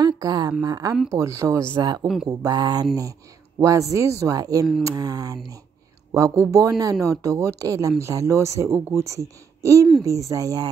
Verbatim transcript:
Amagama ambhodloza uNgubane, wazizwa emncane. Wakubona nodokotela Mdlalose ukuthi imbiza yakhe